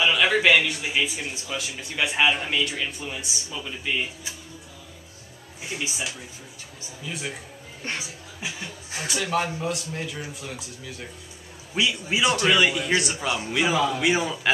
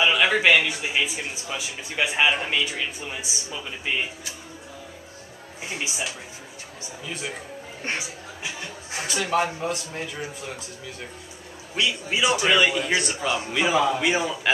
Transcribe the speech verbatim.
I don't know, every band usually hates getting this question, but if you guys had a major influence, what would it be? It can be separated for each person. Music. Music. I'd say my most major influence is music. We we don't really. Here's the problem. We don't we don't.